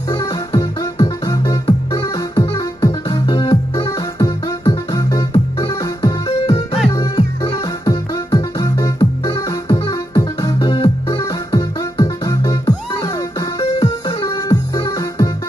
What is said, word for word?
(no speech)